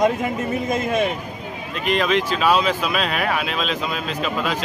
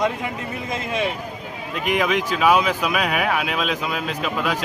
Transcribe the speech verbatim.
हरी झंडी मिल गई है। देखिए अभी चुनाव में समय है, आने वाले समय में इसका पता